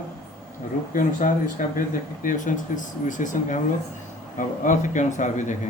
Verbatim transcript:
रूप के अनुसार इसका भेद देखें, क्रिया विशेषण का हम लोग। अब अर्थ के अनुसार भी देखेंगे।